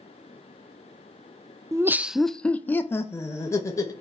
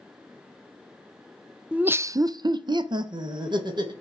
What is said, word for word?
(no speech)